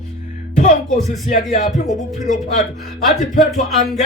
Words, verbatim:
Phonkosi siyakuyaphi ngoba uphilo phathu athi Petro ange